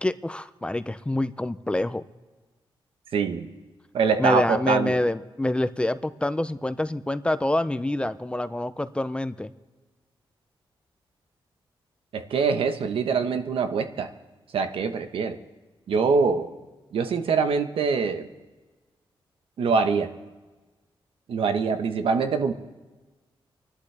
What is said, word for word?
Que, uff, marica, es muy complejo. Sí, él Me, estaba deja- me, me, apostando. de- me le estoy apostando cincuenta cincuenta a toda mi vida, como la conozco actualmente. Es que es eso, es literalmente una apuesta. O sea, ¿qué prefieres? Yo, yo sinceramente lo haría. Lo haría, principalmente por,